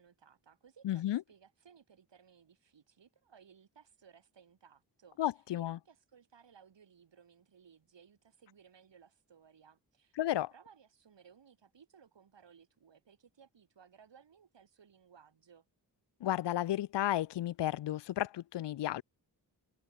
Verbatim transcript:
annotata, così trovi Mh-mh. spiegazioni per i termini difficili, però il testo resta intatto. E Ottimo, anche ascoltare l'audiolibro mentre leggi aiuta a seguire meglio la storia. proverò. Prova a riassumere ogni capitolo con parole tue, perché ti abitua gradualmente al suo linguaggio. Guarda, la verità è che mi perdo, soprattutto nei dialoghi.